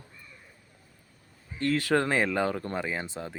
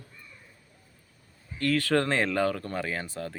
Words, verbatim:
ഈശ്വരനെ എല്ലാവർക്കും അറിയാൻ സാധിക്കും.